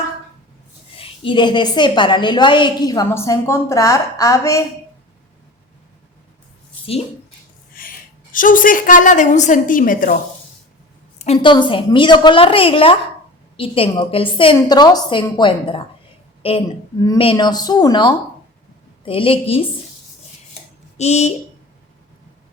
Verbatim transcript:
Y desde C paralelo a X vamos a encontrar A B. ¿Sí? Yo usé escala de un centímetro. Entonces, mido con la regla y tengo que el centro se encuentra en menos uno del X y